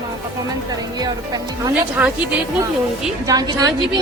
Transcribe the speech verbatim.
performance करेंगे और पहली हमने झांकी देखनी थी उनकी, झांकी झांकी भी